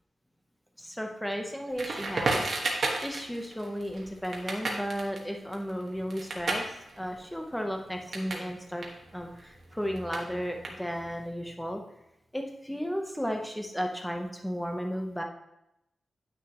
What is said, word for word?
Surprisingly, she has. She's usually independent, but if I'm really stressed, uh, she'll curl up next to me and start um, purring louder than usual. It feels like she's uh, trying to warm my mood back.